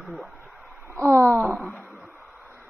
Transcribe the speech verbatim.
哦。